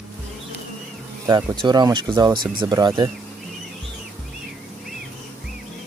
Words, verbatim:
Так, оцю рамочку здалося б забрати.